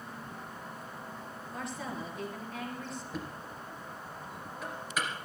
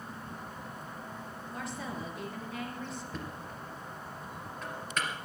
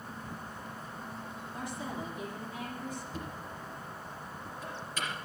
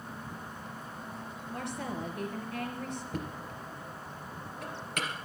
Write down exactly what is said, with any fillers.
Marcella gave him an angry squeak.